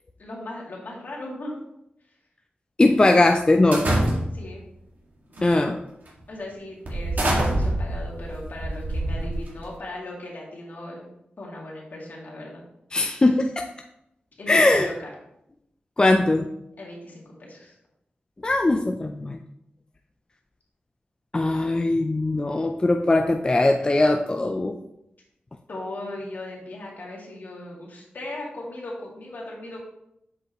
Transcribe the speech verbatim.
Los más, los más raros. Y pagaste, no. Sí, Ah, o sea, sí, eh, cien por ciento pagado, pero para lo que me adivinó, para lo que le atinó, fue una buena inversión, la verdad. Y no me salió caro, ¿cuánto? a veinticinco pesos. Ah, no está tan mal. Ay, no, pero para que te haya detallado todo. Todo y yo de pies a cabeza y yo, usted ha comido conmigo, ha dormido